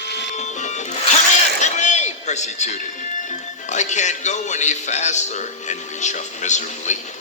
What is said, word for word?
Hi, Henry! Percy tooted. I can't go any faster, Henry chuffed miserably.